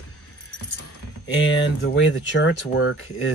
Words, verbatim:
And the way the charts work is